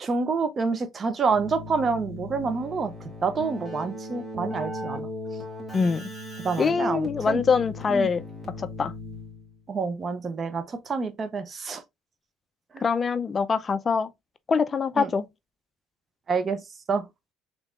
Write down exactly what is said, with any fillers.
중국 음식 자주 안 접하면 모를 만한 것 같아. 나도 뭐 많지 많이 알진 않아. 음. 대단한데 에이, 아무튼. 완전 잘 맞췄다. 어, 완전 내가 처참히 패배했어. 그러면 너가 가서 초콜릿 하나 응. 사줘. 알겠어.